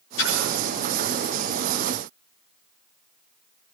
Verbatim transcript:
(no speech)